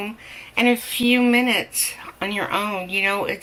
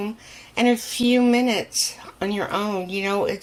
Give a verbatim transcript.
in a few minutes on your own. You know, it's